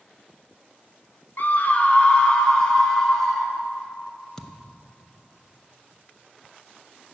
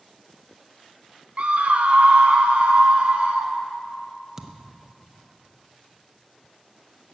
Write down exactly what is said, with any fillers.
(no speech)